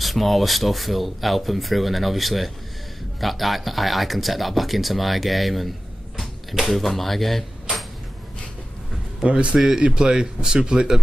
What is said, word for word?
smaller stuff will help them through, and then obviously that I, I can take that back into my game and improve on my game. Obviously, you play Super League.